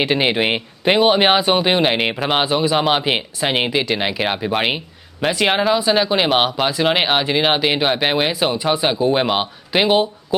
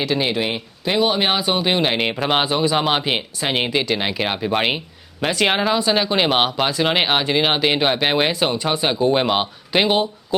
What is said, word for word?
တနေ့တွင်သွင်းကိုအများဆုံးသွင်းယူနိုင်တဲ့ပထမဆုံးကစားမအဖြစ်စံချိန်သစ်တင်နိုင်ခဲ့တာဖြစ်ပါတယ်။မက်ဆီဟာ၂၀၁၂ခုနှစ်မှာဘာစီလိုနာနဲ့အာဂျင်တီးနားအသင်းအတွက်ပြိုင်ပွဲစုံ၆၉ပွဲမှာသွင်းကို